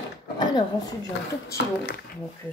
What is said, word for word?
Alors ensuite j'ai un tout petit lot. Donc